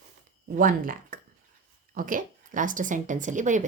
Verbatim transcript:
One lac. Okay, last ಸೆಂಟೆನ್ಸಲ್ಲಿ ಬರೀಬೇಕು.